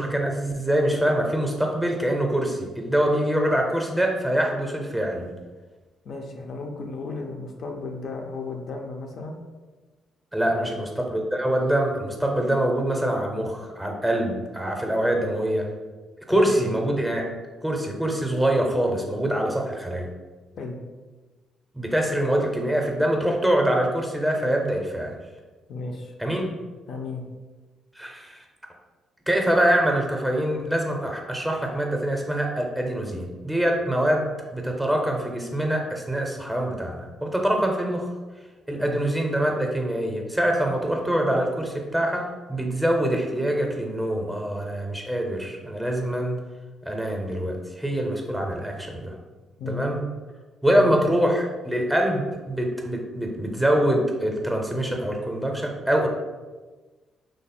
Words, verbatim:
كان ازاي مش فاهمه؟ في مستقبل كانه كرسي، الدواء بيجي يقعد على الكرسي ده فيحدث الفعل. ماشي، احنا ممكن نقول ان المستقبل ده هو الدم مثلا. لا مش المستقبل ده هو الدم، المستقبل ده موجود مثلا على المخ، على القلب، ع- في الاوعيه الدمويه. كرسي موجود يعني، كرسي كرسي صغير خالص موجود على سطح الخلايا. حلو. بتسري المواد الكيميائيه في الدم تروح تقعد على الكرسي ده فيبدا الفعل. ماشي. امين. امين. كيف بقى يعمل الكافيين؟ لازم أح- اشرح لك ماده ثانيه اسمها الادينوزين. ديت مواد بتتراكم في جسمنا اثناء الصحيان بتاعنا وبتتراكم في المخ. الادينوزين ده ماده كيميائيه، ساعه لما تروح تقعد على الكرسي بتاعها بتزود احتياجك للنوم. اه انا مش قادر، انا لازم انام دلوقتي، هي المسؤوله عن الاكشن ده. مم. تمام. ولما تروح للقلب بت بت بت بتزود الترانسميشن او الكوندكشن او